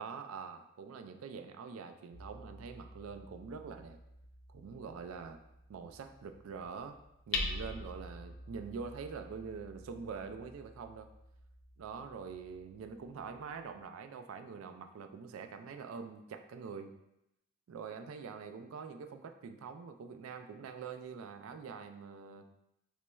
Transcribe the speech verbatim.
Đó, à, cũng là những cái dạng áo dài truyền thống, anh thấy mặc lên cũng rất là đẹp, cũng gọi là màu sắc rực rỡ, nhìn lên gọi là nhìn vô thấy là coi như là xuân về luôn ấy chứ phải không đâu. Đó, rồi nhìn cũng thoải mái rộng rãi, đâu phải người nào mặc là cũng sẽ cảm thấy là ôm chặt cả người. Rồi anh thấy dạo này cũng có những cái phong cách truyền thống mà của Việt Nam cũng đang lên, như là áo dài mà